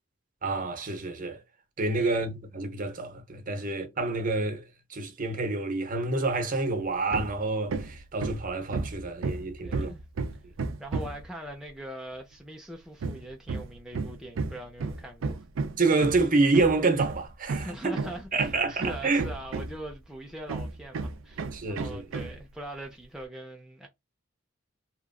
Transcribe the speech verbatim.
啊，是是是，对，那个还是比较早的，对，但是他们那个就是颠沛流离，他们那时候还生一个娃，然后到处跑来跑去的，也也挺不容是。易。嗯，然后我还看了那个史密斯夫妇，也是挺有名的一部电影，不知道你有没有看过？这个这个比叶问更早吧？是啊是啊，我就补一些老片嘛。然后是是，对，布拉德皮特跟